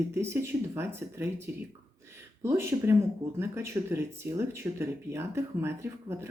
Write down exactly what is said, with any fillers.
дві тисячі двадцять третій рік. Площа прямокутника чотири цілих чотири десятих метрів квадратних.